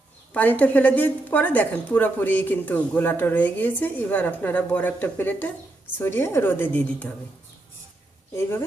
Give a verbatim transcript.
পানিটা ফেলে দিয়ে পরে দেখেন পুরোপুরি কিন্তু গোলাটা রয়ে গিয়েছে। এবার আপনারা বড় একটা প্লেটে সরিয়ে রোদে দিয়ে দিতে হবে। এইভাবে